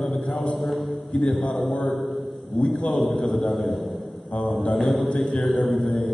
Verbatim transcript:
The counselor, he did a lot of work. We closed because of Donnell. Um, Donnell will take care of everything.